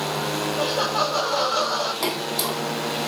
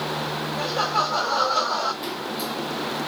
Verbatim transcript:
(no speech)